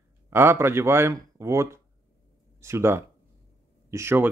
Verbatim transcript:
а продеваем вот сюда. Еще вот